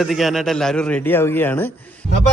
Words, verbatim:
എത്തിക്കാനായിട്ട് എല്ലാവരും റെഡി ആവുകയാണ്.